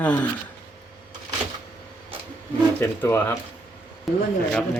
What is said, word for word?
มาเต็มตัวครับนะครับ